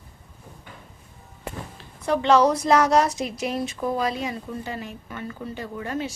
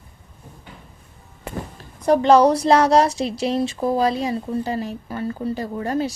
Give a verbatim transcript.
so blouse లాగా stitch చేయించుకోవాలి అనుకుంటానే అనుకుంటే కూడా మీరు